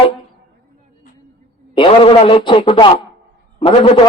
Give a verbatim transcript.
ఎవరు కూడా లేట్ చేయకుండా మొదటి